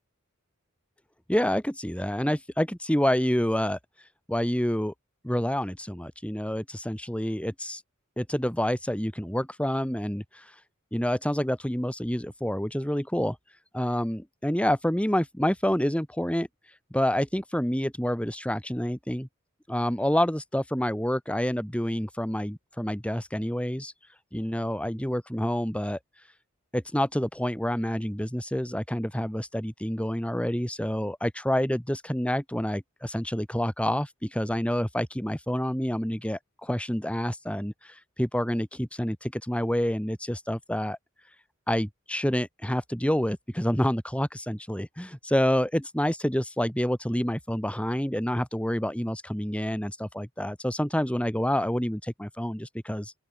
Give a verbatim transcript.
Yeah, I could see that, and I f I could see why you, uh why you rely on it so much, you know, it's essentially it's it's a device that you can work from, and, you know, it sounds like that's what you mostly use it for, which is really cool. Um, and yeah, for me, my my phone is important, but I think for me, it's more of a distraction than anything. Um, a lot of the stuff for my work, I end up doing from my from my desk anyways. You know, I do work from home, but it's not to the point where I'm managing businesses. I kind of have a steady thing going already, so I try to disconnect when I essentially clock off because I know if I keep my phone on me, I'm gonna get questions asked and people are gonna keep sending tickets my way, and it's just stuff that I shouldn't have to deal with because I'm not on the clock essentially. So it's nice to just like be able to leave my phone behind and not have to worry about emails coming in and stuff like that. So sometimes when I go out, I wouldn't even take my phone just because